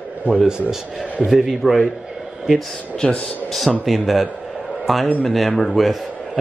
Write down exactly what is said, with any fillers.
What is this? Vivi Bright. It's just something that I'm enamored with.